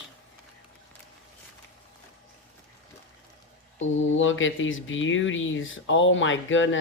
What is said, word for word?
Look at these beauties. Oh my goodness.